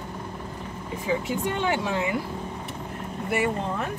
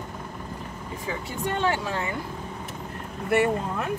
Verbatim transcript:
if your kids are like mine, they want